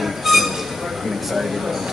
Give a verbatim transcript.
So I'm excited.